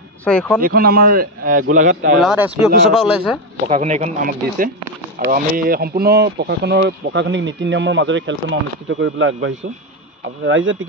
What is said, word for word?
so এখন এখন আমাৰ গোলাঘাট গোলাঘাট এছপি অফিচৰ পৰা ওলাইছে প্ৰশাসনে এখন আমাক দিছে আৰু আমি সম্পূৰ্ণ প্ৰশাসনৰ প্ৰশাসনিক নীতি নিয়মৰ মাজেৰে খেলখন অনুষ্ঠিত কৰিবলৈ আগবাঢ়িছোঁ ৰাইজে